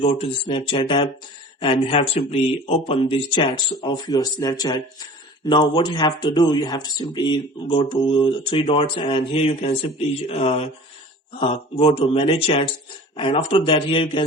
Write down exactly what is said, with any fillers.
go to the Snapchat app and you have to simply open these chats of your Snapchat. Now what you have to do, you have to simply go to the three dots, and here you can simply uh, uh, go to manage chats, and after that here you can